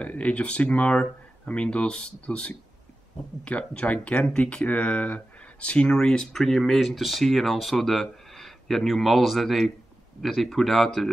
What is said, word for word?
Age of Sigmar. I mean, those those gigantic uh, scenery is pretty amazing to see, and also the yeah, new models that they that they put out.